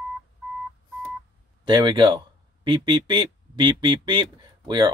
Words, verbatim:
There we go. Beep, beep, beep, beep, beep, beep. We are